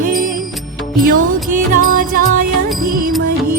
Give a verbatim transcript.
योगिराजाय धीमहि